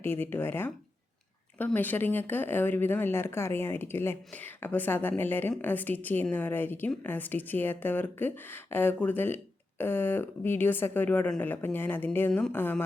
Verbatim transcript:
ചെയ്തിട്ട് വരാം. അപ്പോൾ മെഷറിംഗ് ഒക്കെ ഒരുവിധം എല്ലാവർക്കും അറിയാമായിരിക്കും അല്ലേ. അപ്പോൾ സാധാരണ എല്ലാവരും സ്റ്റിച്ച് ചെയ്യുന്നവരായിരിക്കും. സ്റ്റിച്ച് ചെയ്യാത്തവർക്ക് കൂടുതൽ വീഡിയോസൊക്കെ ഒരുപാടുണ്ടല്ലോ. അപ്പോൾ ഞാൻ അതിൻ്റെ ഒന്നും